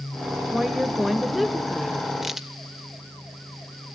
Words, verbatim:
Why, you're going to live with me.